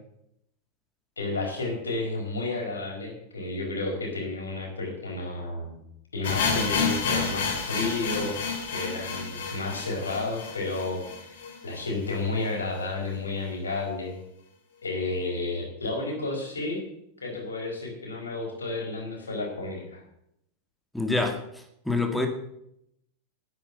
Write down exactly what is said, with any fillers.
Eh, la gente es muy agradable, que yo creo que tenía una, per- una imagen de México más frío, que eran más cerrados, pero la gente muy agradable, muy amigable. Eh, lo único sí que te puedo decir que no me gustó de Irlanda fue la comida. Ya, ¿me lo puedes